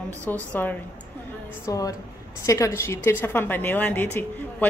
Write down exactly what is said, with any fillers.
I'm so sorry. Sorry. Cheka kuti zvitete chafamba newe handiti